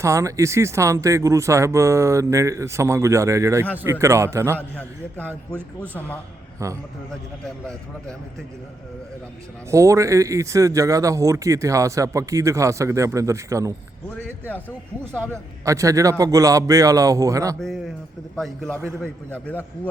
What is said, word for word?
ਸਥਾਨ ਇसी ਸਥਾਨ ਤੇ ਗੁਰੂ ਸਾਹਿਬ ਨੇ ਸਮਾਂ ਗੁਜ਼ਾਰਿਆ ਜਿਹੜਾ ਇੱਕ ਰਾਤ ਹੈ ਨਾ? ਹਾਂਜੀ ਹਾਂਜੀ ਇੱਕ ਕੁਝ ਕੁਝ ਸਮਾਂ ਮਤਲਬ ਦਾ ਜਿੰਨਾ ਟਾਈਮ ਲਾਇਆ ਥੋੜਾ ਟਾਈਮ ਇੱਥੇ ਆਰਾਮ ਵਿਸ਼ਰਾਮ। ਹੋਰ ਇਸ ਜਗ੍ਹਾ ਦਾ ਹੋਰ ਕੀ ਇਤਿਹਾਸ ਹੈ, ਆਪਾਂ ਕੀ ਦਿਖਾ ਸਕਦੇ ਆਪਣੇ ਦਰਸ਼ਕਾਂ ਨੂੰ? ਹੋਰ ਇਹ ਇਤਿਹਾਸ ਉਹ ਖੂਹ ਸਾਹਿਬ ਆ। ਅੱਛਾ, ਜਿਹੜਾ ਆਪਾਂ ਗੁਲਾਬੇ ਵਾਲਾ ਉਹ ਹੈ ਨਾ, ਭਾਈ ਗੁਲਾਬੇ ਦੇ ਭਾਈ ਪੰਜਾਬੇ ਦਾ ਖੂਹ